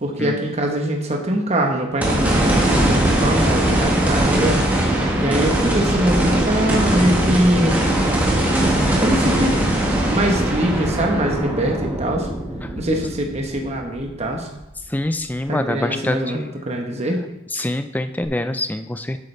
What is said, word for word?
Porque aqui em casa a gente só tem um carro, meu pai não tem. E aí eu fiquei assim, mais livre, sabe? Mais liberto e tal. Não sei se você pensa igual a mim e tal. Sim, sim, Tá mano, é entendendo assim, bastante. eu tô querendo dizer? Sim, tô entendendo, sim, com certeza.